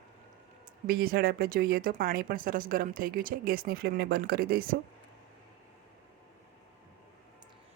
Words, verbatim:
બીજી સાઈડ આપણે જોઈએ તો પાણી પણ સરસ ગરમ થઈ ગયું છે. ગેસની ફ્લેમને બંધ કરી દઈશું.